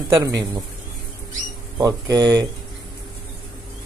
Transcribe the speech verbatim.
mismo, porque